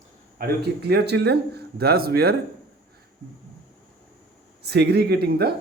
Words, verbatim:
Are you clear, children? Thus we are segregating the